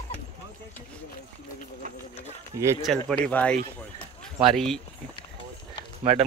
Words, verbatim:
ये चल पड़ी भाई हमारी मैडम